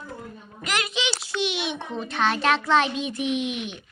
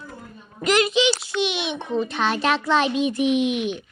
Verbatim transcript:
Göreceksin, kurtaracaklar bizi.